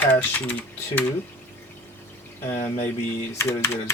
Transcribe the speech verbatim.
hash sheet two and maybe zero zero